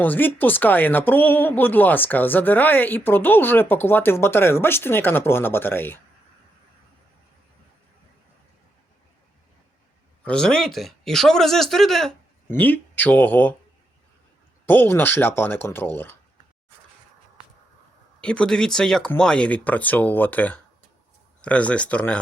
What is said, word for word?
Відпускає напругу, будь ласка, задирає і продовжує пакувати в батарею. Ви бачите, яка напруга на батареї? Розумієте? І що в резисторі йде? Нічого. Повна шляпа, а не контролер. І подивіться, як має відпрацьовувати резисторне